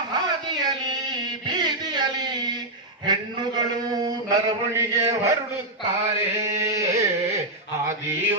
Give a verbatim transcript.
ಹಾದಿಯಲಿ ಬೀದಿಯಲಿ ಹೆಣ್ಣುಗಳು ಮೆರವಣಿಗೆ ಹೊರಡುತ್ತಾರೆ. ಆದಿ